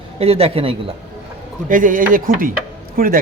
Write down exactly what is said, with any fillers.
এই যে দেখেন এইগুলা, এই যে এই যে খুঁটি খুঁটি